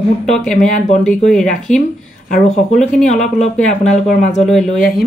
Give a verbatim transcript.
মুহূৰ্তক এমেয়াত বন্দী কৰি ৰাখিম আৰু সকলোখিনি অলপ অলপকৈ আপোনালোকৰ মাজলৈ লৈ আহিম।